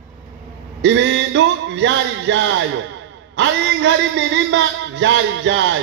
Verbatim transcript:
ibintu byari byayo, ari inka ari imirima byari byayo.